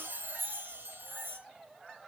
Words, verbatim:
(no speech)